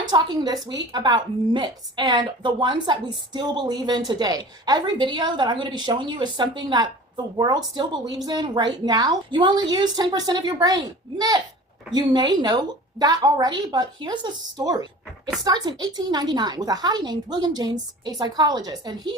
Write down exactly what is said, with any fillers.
I'm talking this week about myths and the ones that we still believe in today. Every video that I'm going to be showing you is something that the world still believes in right now. You only use ten percent of your brain. Myth! You may know that already, but here's the story. It starts in eighteen ninety-nine with a hottie named William James, a psychologist, and he